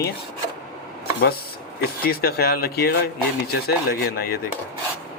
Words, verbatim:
है, बस इस चीज़ का ख्याल रखिएगा ये नीचे से लगे ना। ये देखिए